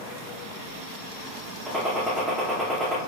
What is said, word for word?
(no speech)